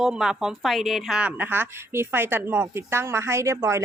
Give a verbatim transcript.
มาพร้อมไฟ Daytime นะคะมีไฟตัดหมอกติดตั้งมาให้เรียบร้อย